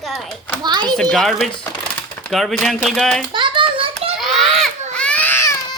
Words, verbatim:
guy. Why? It's a garbage, garbage uncle guy. Baba, look at that.